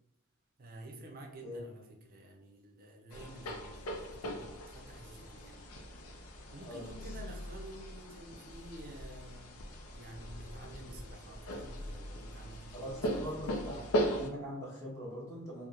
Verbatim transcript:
آه، هيفرق معاك جدا على فكرة، يعني ال- الريت وال- وتفتح الذهن يعني. وممكن اه. يوم كده نختاره، ممكن فيه آه، يعني نتعلم السباحة أكتر، لو لو أنت عندك خلاص، ده خبرة. برضه انت بما انك عندك خبرة برضه، انت